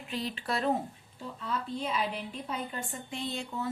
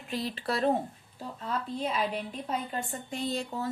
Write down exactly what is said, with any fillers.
treat करूं, तो आप ये आइडेंटिफाई कर सकते हैं ये कौन